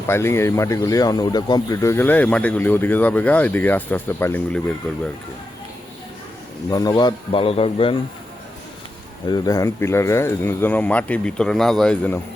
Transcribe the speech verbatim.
Piling এই মাটিগুলি ওটা complete হয়ে গেলে এই মাটিগুলি ওদিকে যাবে গা, এদিকে আস্তে আস্তে পাইলিংগুলি বের করবে আর কি। ধন্যবাদ, ভালো থাকবেন। এই যে দেখেন পিলারে এই জন্য মাটি ভিতরে না যায়, এই জন্য